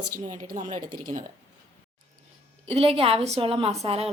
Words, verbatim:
റോസ്റ്റിന് വേണ്ടിയിട്ട് നമ്മൾ എടുത്തിരിക്കുന്നത്. ഇതിലേക്ക് ആവശ്യമുള്ള മസാലകൾ